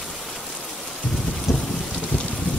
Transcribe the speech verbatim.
(no speech)